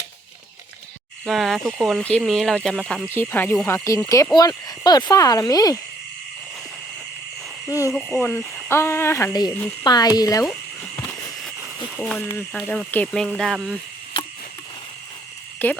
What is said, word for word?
มาทุกคนคลิปนี้เราจะมาทำคลิปหาอยู่หากินเก็บอ้วนเปิดฝ้าละมี่นี่ทุกคนอ้าหันเหลวมันไปแล้วทุกคนเราจะมาเก็บแมงดำเก็บ